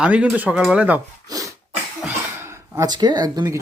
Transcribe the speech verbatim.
আমি কিন্তু সকালবেলায় দাও আজকে একদমই